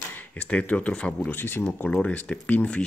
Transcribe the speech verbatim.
Está este otro fabulosísimo color, este pinfish,